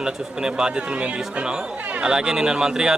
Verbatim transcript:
చూసుకునే బాధ్యతను మేము తీసుకున్నాము. అలాగే నిన్న మంత్రి గారు